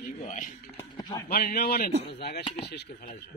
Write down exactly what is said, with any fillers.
মানে না মানে জায়গা শুধু শেষ করে ফেলা যায়।